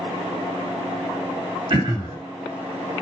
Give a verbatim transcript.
(no speech)